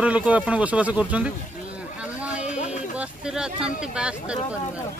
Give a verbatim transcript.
लोक आप बसवास कर बस्ती बास्तरी परिवार।